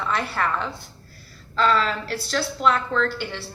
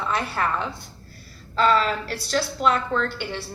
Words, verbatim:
I have. Um, it's just black work. It is